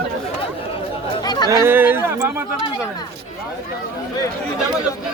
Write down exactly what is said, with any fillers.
এই